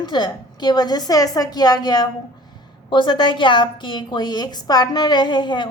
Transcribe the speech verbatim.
की वजह से ऐसा किया गया हो हो सकता है कि आपके कोई एक्स पार्टनर रहे हैं